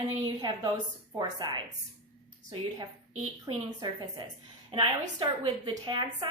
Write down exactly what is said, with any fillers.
And then you'd have those four sides. So you'd have eight cleaning surfaces. And I always start with the tag side.